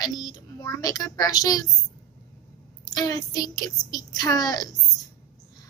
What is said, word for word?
I need more makeup brushes. And I think it's because